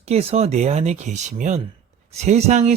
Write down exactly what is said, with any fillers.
께서 내 안에 계시면 세상의